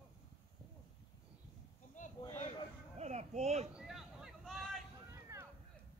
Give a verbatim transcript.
Poi!